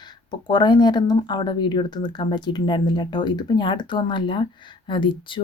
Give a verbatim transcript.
അപ്പോൾ കുറേ നേരമൊന്നും അവിടെ വീഡിയോ എടുത്ത് നിൽക്കാൻ പറ്റിയിട്ടുണ്ടായിരുന്നില്ല കേട്ടോ. ഇതിപ്പോൾ ഞാൻ എടുത്തു വന്നല്ല, ദിച്ചു